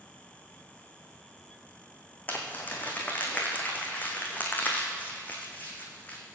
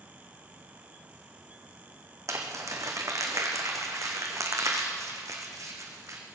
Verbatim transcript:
(no speech)